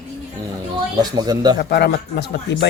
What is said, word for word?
Mm, mas maganda. Para mat, mas matibay.